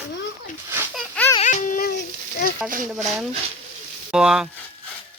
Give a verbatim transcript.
ഇവിടെ